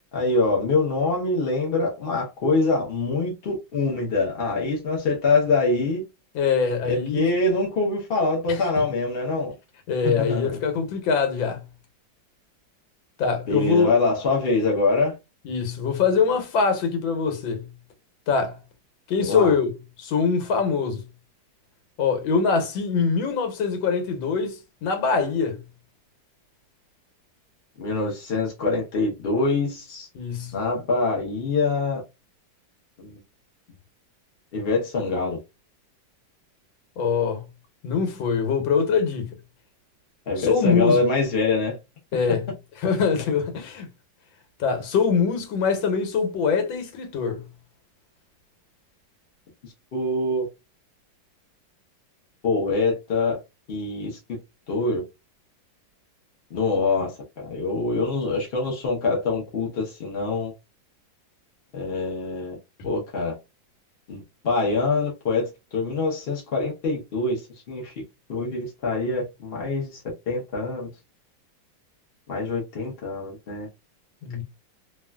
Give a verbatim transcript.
Aí, ó, meu nome lembra uma coisa muito úmida. Aí, se não acertar essa daí, É, é aí, porque nunca ouviu falar do Pantanal mesmo, né, não? é, aí ia ficar complicado já. Tá, eu Beleza, vai vou. lá, sua vez agora. Isso, vou fazer uma fácil aqui pra você. Tá, quem Vamos sou lá. eu? Sou um famoso. Ó, eu nasci em mil novecentos e quarenta e dois na Bahia. mil novecentos e quarenta e dois, Isso. na Bahia, Ivete Sangalo. Ó, não foi, eu vou pra outra dica. A Ivete Sou Sangalo é músico. mais velha, né? É. Tá, sou músico, mas também sou poeta e escritor. O poeta e escritor. Nossa, cara, eu, eu não- acho que eu não sou um cara tão culto assim, não. É, pô, cara, baiano, poeta, escritor, mil novecentos e quarenta e dois, isso significa que hoje ele estaria com mais de setenta anos, mais de oitenta anos, né?